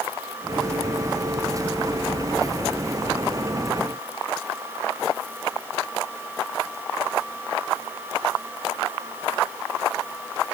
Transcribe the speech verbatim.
(no speech)